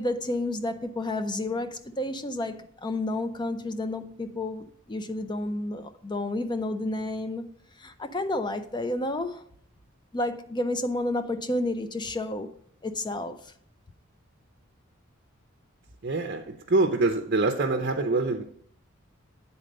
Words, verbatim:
the teams that people have zero expectations, like unknown countries that no people usually don't don't even know the name. I kind of like that, you know, like giving someone an opportunity to show itself. Yeah, it's cool because the last time that happened was with